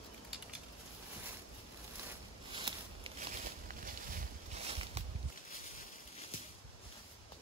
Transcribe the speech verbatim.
(no speech)